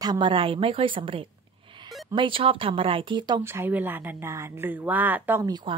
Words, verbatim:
ทำอะไรไม่ค่อยสำเร็จไม่ชอบทำอะไรที่ต้องใช้เวลานานๆหรือว่าต้องมีความ